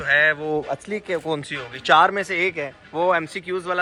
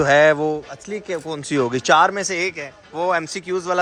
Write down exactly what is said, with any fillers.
है वो असली के कौन सी होगी, चार में से एक है वो एमसीक्यूज वाला